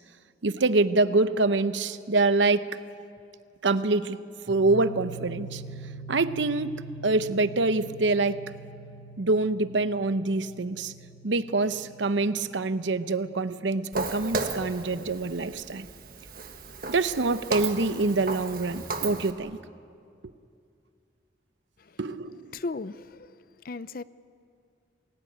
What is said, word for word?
If they get the good comments, they are like completely for overconfidence. I think it's better if they like don't depend on these things, because comments can't judge our confidence or comments can't judge our lifestyle. That's not healthy in the long run. What do you think? True. And